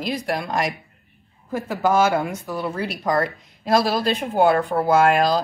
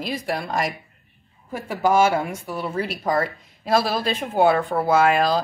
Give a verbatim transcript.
use them, I put the bottoms, the little rooty part, in a little dish of water for a while